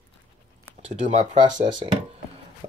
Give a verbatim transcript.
to do my processing.